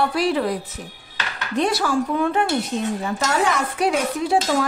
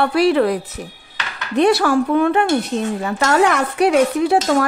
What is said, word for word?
টপেই রয়েছে, দিয়ে সম্পূর্ণটা মিশিয়ে নিলাম। তাহলে আজকের রেসিপিটা তোমার